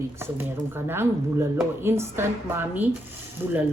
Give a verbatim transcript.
So, meron ka ng bulalo. Instant Mommy bulalo.